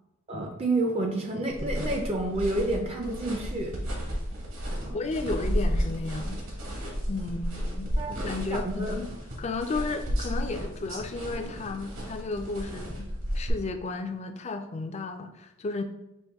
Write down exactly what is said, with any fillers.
呃，《冰与火之城》那那那种，我有一点看不进去。我也有一点是那样，嗯，感觉可能就是可能也主要是因为他他这个故事世界观什么太宏大了，就是